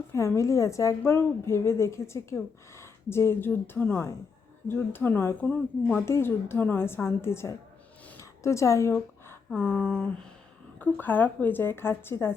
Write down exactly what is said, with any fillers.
Family আছে, একবারও ভেবে দেখেছে কেউ যে যুদ্ধ নয়, যুদ্ধ নয়, কোনো মতেই যুদ্ধ নয়, শান্তি চাই। তো যাই হোক, খুব খারাপ হয়ে যায়, খাচ্ছি